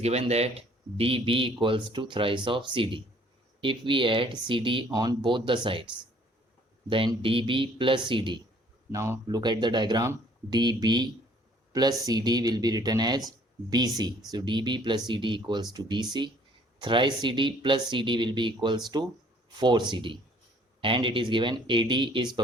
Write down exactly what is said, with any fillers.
given that D B equals to thrice of C D. If we add C D on both the sides, then D B plus C D. Now look at the diagram. D B plus C D will be written as B C. So D B plus C D equals to B C. Thrice C D plus C D will be equals to four C D. And it is given A D is